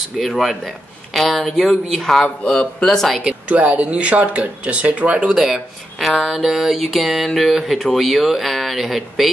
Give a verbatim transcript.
right there. And here we have a plus icon to add a new shortcut. Just hit right over there, and uh, you can uh, hit over here and hit paste.